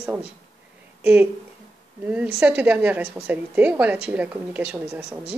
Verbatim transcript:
incendies. Et cette dernière responsabilité, relative à la communication des incendies,